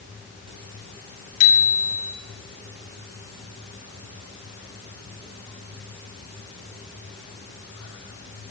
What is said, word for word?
(no speech)